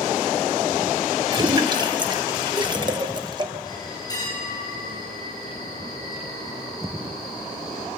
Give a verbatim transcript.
(no speech)